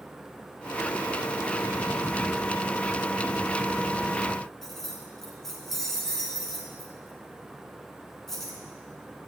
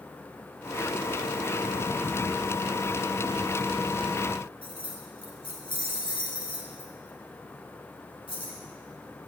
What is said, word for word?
(no speech)